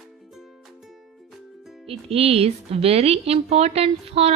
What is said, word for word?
It is very important for